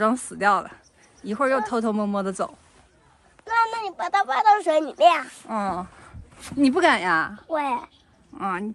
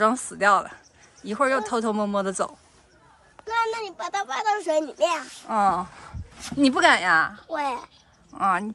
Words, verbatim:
扔死掉了，一会儿又偷偷摸摸的走。对，那你把它放到水里面。嗯，你不敢呀？会。啊，你。